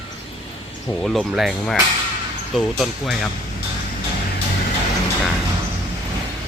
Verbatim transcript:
โหลมแรงมากดูต้นกล้วยครับ